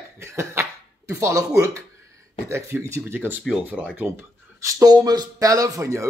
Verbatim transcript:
Toevallig ook, het ek vir jou ietsie wat jy kan speel vir daai klomp Stormers pelle van jou.